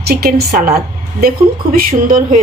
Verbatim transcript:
Chicken সালাদ। দেখুন খুবই সুন্দর হয়ে